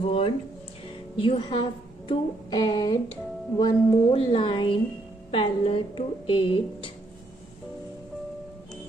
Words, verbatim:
word, you have to add one more line parallel to it.